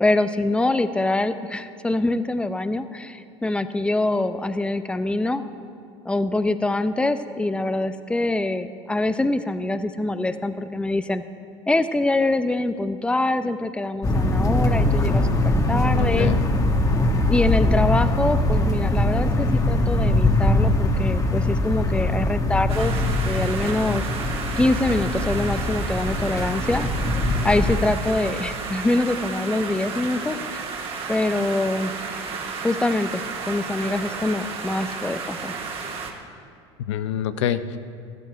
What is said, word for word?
Pero si no, literal, solamente me baño, me maquillo así en el camino o un poquito antes, y la verdad es que a veces mis amigas sí se molestan porque me dicen: "Es que diario eres bien impuntual, siempre quedamos a una hora y tú llegas supertarde". Y en el trabajo, pues mira, la verdad es que sí trato de evitarlo porque, pues sí es como que hay retardos de al menos quince minutos, es lo máximo que da mi tolerancia. Ahí sí trato de al menos de tomar los diez minutos, pero justamente con mis amigas es cuando más puede pasar. Mm, okey.